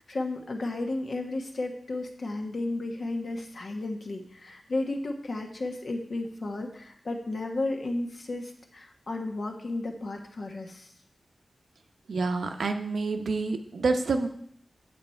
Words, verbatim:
from guiding every step to standing behind us silently, ready to catch us if we fall, but never insist on walking the path for us. Yeah, and maybe that's the